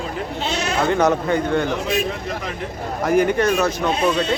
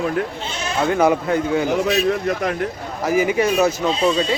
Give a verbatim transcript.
అవి నలభై ఐదు వేలు నలభై ఐదు వేలు జత అండి. అది ఎన్ని కేజీలు రావచ్చు ఒక్కొక్కటి?